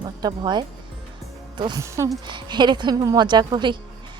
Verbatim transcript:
একটা ভয়, তো এরকমই মজা করি।